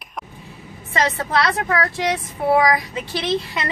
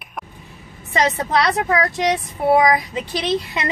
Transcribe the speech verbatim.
So supplies are purchased for the kitty and the